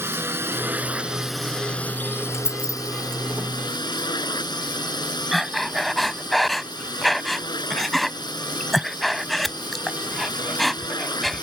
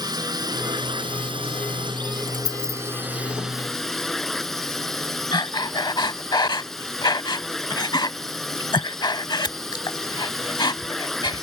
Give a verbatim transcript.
(no speech)